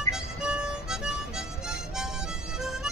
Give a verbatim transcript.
(no speech)